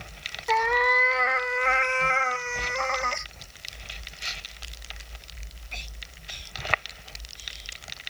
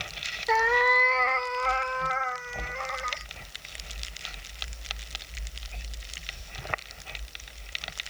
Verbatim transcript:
(no speech)